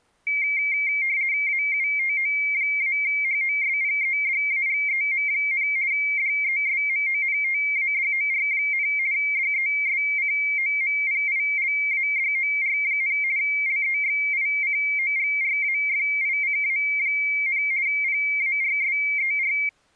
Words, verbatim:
(no speech)